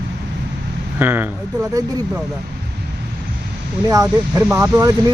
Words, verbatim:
ਹਾਂ ਇੱਧਰ ਲੱਗਦਾ ਇੱਧਰ ਹੀ ਬਣਾਉਂਦਾ ਉਹਨੇ ਆਪਦੇ ਫਿਰ ਮਾਂ ਪਿਓ ਵਾਲੇ ਜ਼ਮੀਨ